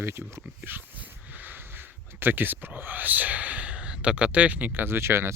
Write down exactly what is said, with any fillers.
Навіть у ґрунт пішло. Такі справилися. Така техніка, звичайно.